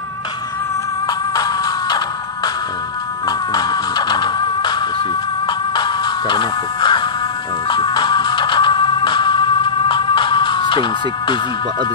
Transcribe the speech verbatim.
Così. Caramate. Oh, sì. Staying sick, busy, but other